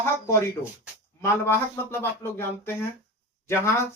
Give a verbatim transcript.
मालवाहक कॉरिडोर, मालवाहक मतलब आप लोग जानते हैं जहां